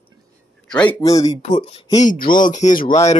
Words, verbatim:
Drake really put, he drug his rider